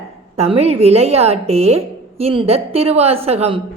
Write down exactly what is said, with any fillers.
தமிழ் விளையாட்டே இந்த திருவாசகம்.